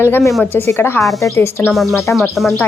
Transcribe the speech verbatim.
మేము వచ్చేసి ఇక్కడ హారతి తీస్తున్నాం అన్నమాట. మొత్తం అంతా